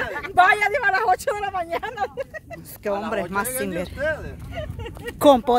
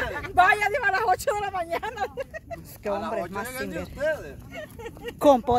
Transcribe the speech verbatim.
Vaya, a las ocho de la mañana. Este hombre es más sinvergüenza.